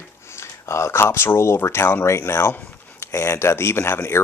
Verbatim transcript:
Uh, cops are all over town right now, and uh, they even have an air